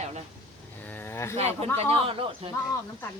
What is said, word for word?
แล้วเลยแก่คนกันย่อโลดเถอะมาอ้อมน้ำกัน